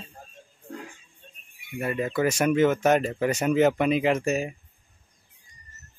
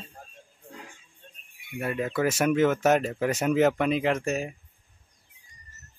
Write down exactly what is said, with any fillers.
इधर डेकोरेशन भी होता है, डेकोरेशन भी अपन ही करते हैं।